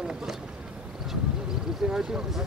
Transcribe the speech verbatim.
Deswegen habe ich